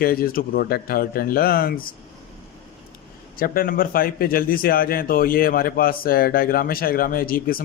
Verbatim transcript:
kgs to protect heart and lungs। Chapter number five पे जल्दी से आ जाएं तो ये हमारे पास डायग्रामें शायग्रामें अजीब किस्म